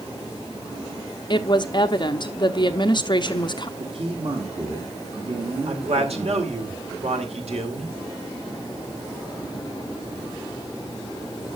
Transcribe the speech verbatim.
It was evident that the administration was... I'm glad to know you, Ronicky June.